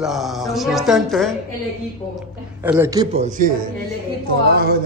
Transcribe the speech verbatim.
La asistente. El equipo. El equipo, sí. El equipo.